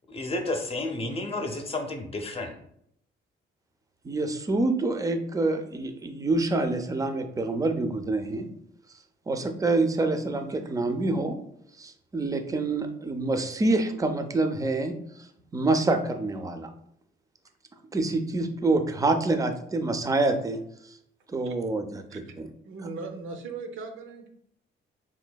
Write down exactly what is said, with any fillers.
Is it the same meaning or is it something different? यसू तो एक यूशा अलैहिस्सलाम एक पैगंबर भी गुजरे हैं, हो सकता है ईसा अलैहिस्सलाम का एक नाम भी हो, लेकिन मसीह का मतलब है मसा करने वाला। किसी चीज़ पे वो हाथ लगाते थे, मसाया थे तो जाते थे। नासिर भाई क्या करें?